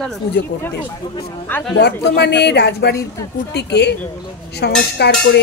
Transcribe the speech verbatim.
পুজো করতে। বর্তমানে রাজবাড়ির পুকুরটিকে সংস্কার করে